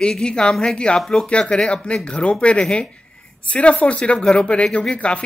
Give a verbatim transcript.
एक ही काम है कि आप लोग क्या करें, अपने घरों पे रहें, सिर्फ और सिर्फ घरों पे रहें, क्योंकि काफी